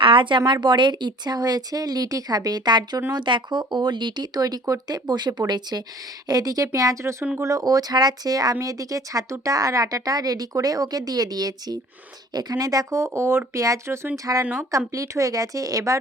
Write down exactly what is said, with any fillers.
আজ আমার বরের ইচ্ছা হয়েছে লিটি খাবে, তার জন্য দেখো ও লিটি তৈরি করতে বসে পড়েছে। এদিকে পেঁয়াজ রসুনগুলো ও ছাড়াচ্ছে, আমি এদিকে ছাতুটা আর আটাটা রেডি করে ওকে দিয়ে দিয়েছি। এখানে দেখো ওর পেঁয়াজ রসুন ছাড়ানো কমপ্লিট হয়ে গেছে। এবার